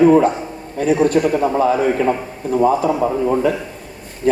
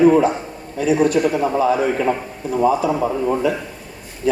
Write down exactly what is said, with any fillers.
കൂടാ അതിനെക്കുറിച്ചിട്ടൊക്കെ നമ്മൾ ആലോചിക്കണം എന്ന് മാത്രം പറഞ്ഞുകൊണ്ട്